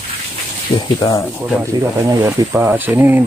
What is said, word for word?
Ya, kita ganti katanya ya pipa A C ini